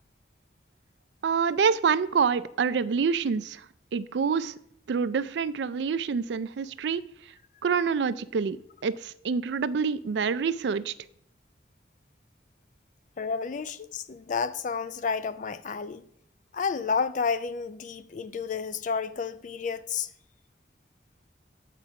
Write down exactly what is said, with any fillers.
Uh, there's one called a revolutions. It goes through different revolutions in history chronologically. It's incredibly well researched. Revolutions? That sounds right up my alley. I love diving deep into the historical periods.